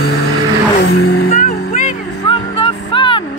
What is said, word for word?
The wind from the fun!